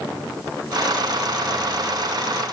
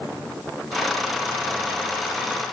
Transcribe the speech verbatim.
(no speech)